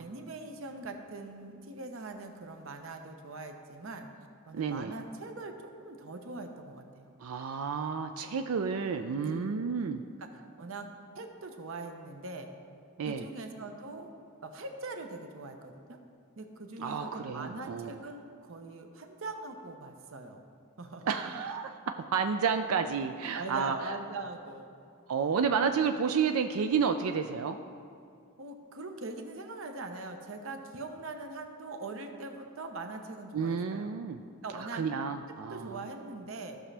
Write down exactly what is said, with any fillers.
애니메이션 같은 티비에서 하는 그런 만화도 좋아했지만 저는 네네. 만화책을 쪼끔 더 좋아했던 것 같아요. 아 책을. 네. 음. 그러니까 워낙 책도 좋아했는데 예. 그중에서도 막 활자를 되게 좋아했거든요. 근데 아 그중에서도 그래요? 어. 만화책은 거의 환장하고 봤어요. 완장까지. 아. 맞아요. 환장하고. 어 근데 만화책을 보시게 된 계기는 어떻게 되세요? 어 그런 계기는 생각나지 않아요. 제가 기억나는 한도 어릴 때부터 만화책은 좋아했어요. 음. 그러니까 아 워낙 그냥. 책도 아. 좋아했는데